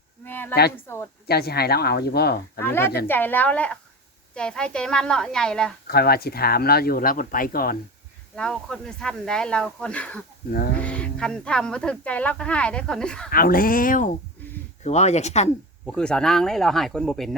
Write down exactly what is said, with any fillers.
แม่เราโสดเจ้าสิให้เราเอาอยู่บ่เอาแล้วใจแล้วแหละใจไผใจมันเนาะใหญ่แล้วคอยว่าสิถามเราอยู่แล้วบ่ไปก่อนเราคนไม่ทันได้เราคนเนาะคันทำบ่ถึกใจเราก็หายได้คนนี้เอาแล้วคือว่าอย่างฉันบ่คือสาวนางเลยเราหายคนบ่เป็น